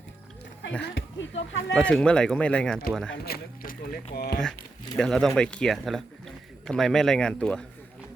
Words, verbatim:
นะมาถึงเมื่อไหร่ก็ไม่รายงานตัวนะเดี๋ยวเราต้องไปเคลียร์แล้วทำไมไม่รายงานตัว